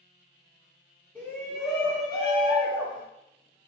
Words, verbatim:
(no speech)